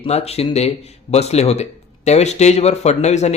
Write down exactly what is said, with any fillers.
एकनाथ शिंदे बसले होते. त्यावेळी स्टेजवर फडणवीस आणि